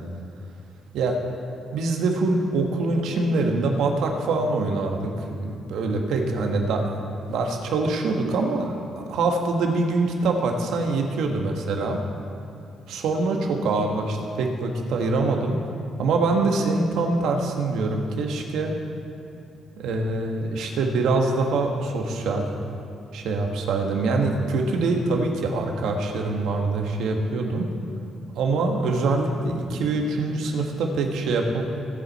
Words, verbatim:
Ya biz de full okulun çimlerinde batak falan oynardık. Böyle pek hani da, ders çalışıyorduk ama haftada bir gün kitap açsan yetiyordu mesela. Sonra çok ağırlaştı. Pek vakit ayıramadım. Ama ben de senin tam tersin diyorum. Keşke eee, işte biraz daha sosyal şey yapsaydım. Yani kötü değil tabii ki, arkadaşlarım vardı, şey yapıyordum. Ama özellikle iki ve üçüncü sınıfta pek şey yapamadım.